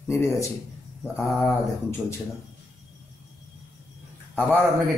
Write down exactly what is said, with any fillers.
নেমে গেছে, আর দেখুন চলছে না। আবার আপনাকে